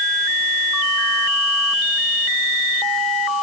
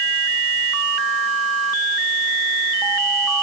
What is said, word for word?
(no speech)